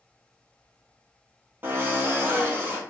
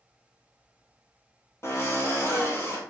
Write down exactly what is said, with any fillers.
(no speech)